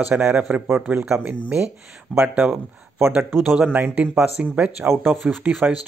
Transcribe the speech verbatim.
N I R F report will come in May, but uh, for the two thousand nineteen passing batch, out of fifty-five